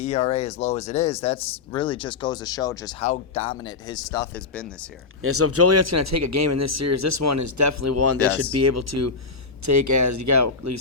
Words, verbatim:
E R A as low as it is, that's really just goes to show just how dominant his stuff has been this year. Yeah, so if Joliet's going to take a game in this series, this one is definitely one they yes. should be able to take as you got,